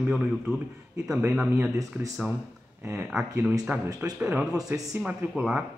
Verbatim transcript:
meu no YouTube e também na minha descrição é, aqui no Instagram. Estou esperando você se matricular